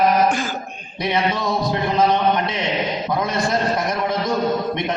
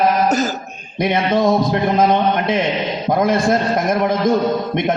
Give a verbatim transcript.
నేను ఎంతో హోప్స్ పెట్టుకున్నాను. అంటే పర్వాలేదు సార్, కంగారు పడొద్దు, మీకు